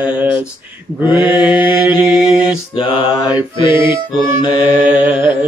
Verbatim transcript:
Great is thy faithfulness.